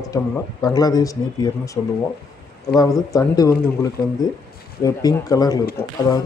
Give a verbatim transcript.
பார்த்தோம்னா பங்களாதேஷ் நேப்பியர்னு சொல்லுவோம். அதாவது தண்டு வந்து உங்களுக்கு வந்து பிங்க் கலரில் இருக்கும். அதாவது